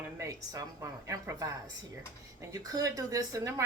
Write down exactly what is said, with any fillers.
to make, so I'm going to improvise here. And you could do this in the